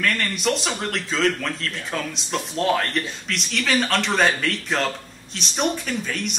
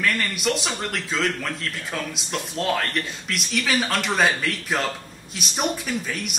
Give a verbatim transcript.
Man, and he's also really good when he yeah. becomes the Fly, because even under that makeup, he still conveys